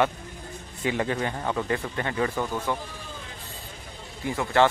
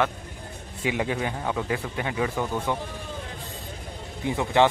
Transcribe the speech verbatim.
Cell लगे हुए हैं, आप लोग देख सकते हैं। डेढ़ सौ, दो सौ, तीन सौ पचास